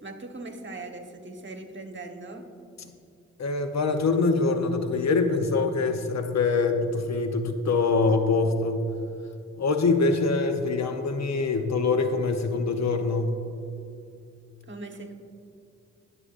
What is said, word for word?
Ma tu come stai adesso? Ti stai riprendendo? Eh, va da giorno in giorno, dato che ieri pensavo che sarebbe tutto finito, tutto a posto. Oggi invece svegliandomi dolori come il secondo giorno. Come se...